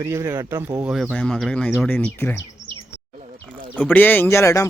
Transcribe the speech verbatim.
பெரிய பெரிய கட்டம் போகவே பயமாக கிடக்கு. நான் இதோடய நிற்கிறேன். இப்படியே இந்தியாவில் இடம்